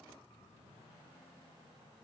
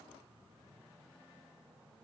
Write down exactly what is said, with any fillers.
(no speech)